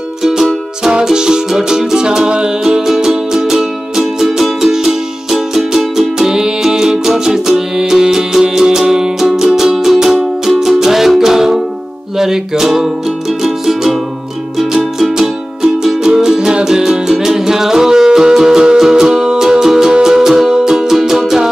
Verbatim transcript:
touch what you touch, think what you think, let go, let it go, slow, with heaven and hell.